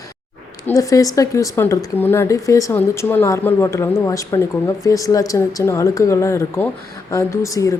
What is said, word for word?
இந்த face bag use பண்ணுறதுக்கு முன்னாடி ஃபேஸை வந்து சும்மா நார்மல் வாட்டரில் வந்து வாஷ் பண்ணிக்கோங்க. ஃபேஸில் சின்ன சின்ன அழுக்குகள்லாம் இருக்கும், தூசி இருக்கும்.